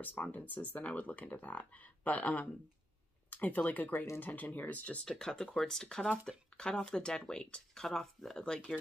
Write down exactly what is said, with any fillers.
correspondences, then I would look into that. But um, I feel like a great intention here is just to cut the cords, to cut off the cut off the dead weight, cut off the, like your